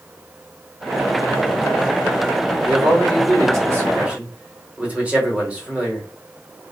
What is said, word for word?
We have already alluded to this expression, with which everyone is familiar.